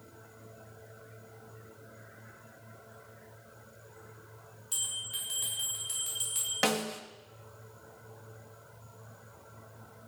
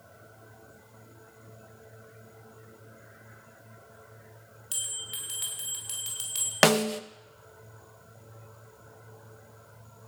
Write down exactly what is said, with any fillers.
(no speech)